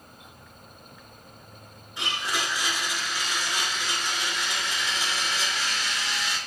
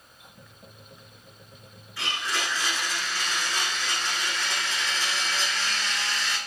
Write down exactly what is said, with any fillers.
(no speech)